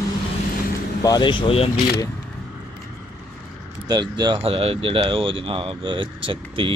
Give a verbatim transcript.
बारिश हो जाती है, दर्जा हरारत जिहड़ा है वो जनाब छत्ती